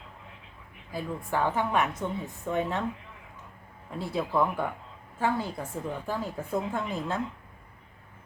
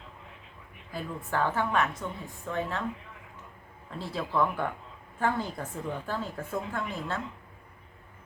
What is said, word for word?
ให้ลูกสาวทั้งบ้านส่งให้ซอยน้ำวันนี้เจ้าของก็ทั้งนี้ก็สะดวกทั้งนี้ก็ส่งทั้งนี้น้ำ